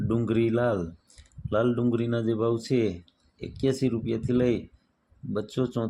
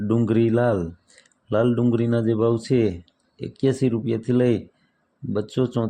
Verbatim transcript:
ડુંગળી લાલ લાલ ડુંગળીના જે ભાવ છે એક્યાસી રૂપિયાથી લઈ બસો